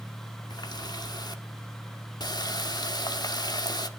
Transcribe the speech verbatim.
(no speech)